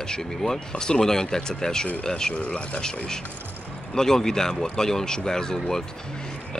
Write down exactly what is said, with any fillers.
Első mi volt. Azt tudom, hogy nagyon tetszett első, első látásra is. Nagyon vidám volt, nagyon sugárzó volt,